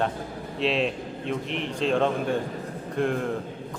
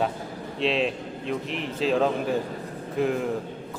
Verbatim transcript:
예, 여기 이제 여러분들 그